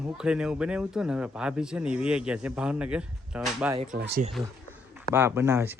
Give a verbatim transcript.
ઉખડીને એવું બનાવ્યું હતું ને હવે ભાભી છે ને એ વી ગયા છે ભાવનગર. તો બા એકલા છે તો બા બનાવે છે